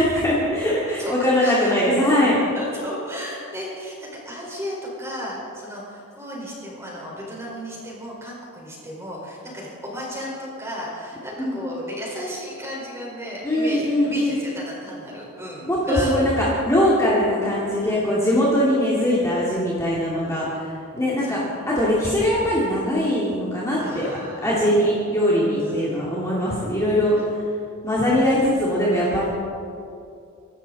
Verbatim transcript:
分からなくないです。はい。で、なんかアジアとかそのフォーにしてもあのベトナムにしても韓国にしてもなんかねおばちゃんとかなんかこうね優しい感じがねイメージイメージですよ。ただ単なる。うん。もっとすごいなんかローカルな感じでこう地元に根付いた味みたいなのがねなんかあと歴史がやっぱり長いのかなって味に料理にっていうのは思います。いろいろ混ざり合いつつもでもやっぱ